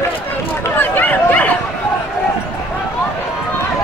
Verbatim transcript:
Come on, get him, get him!